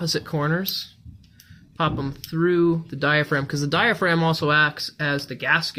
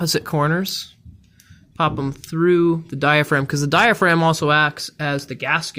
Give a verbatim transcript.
opposite corners. Pop them through the diaphragm, because the diaphragm also acts as the gasket